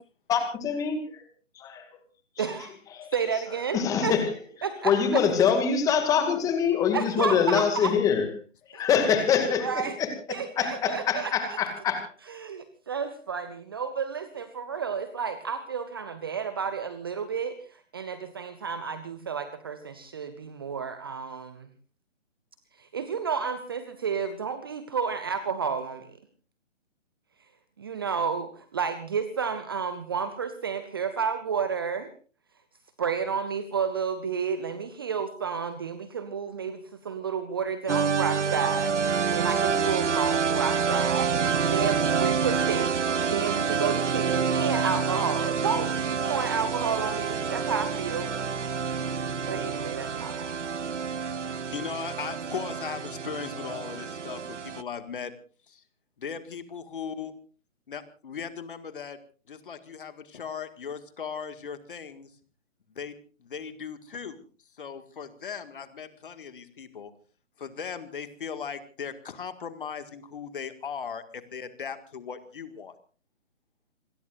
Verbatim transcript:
talking to me? Say that again. Were you going to tell me you stopped talking to me, or you just want to announce it here? Right. That's funny. No, but listen, for real, it's like I feel kind of bad about it a little bit, and at the same time, I do feel like the person should be more. Um, if you know I'm sensitive, don't be pouring alcohol on me. You know, like get some um one percent purified water. Spray it on me for a little bit. Let me heal some. Then we can move maybe to some little watered down peroxide. And I can do some peroxide. Then we can then we can go to tea and alcohol. Don't pour alcohol on me. That's how I feel. But anyway, that's how I feel. You know, I, I, of course, I have experience with all of this stuff with people I've met. There are people who, now we have to remember that just like you have a chart, your scars, your things, They they do too. So for them, and I've met plenty of these people, for them, they feel like they're compromising who they are if they adapt to what you want.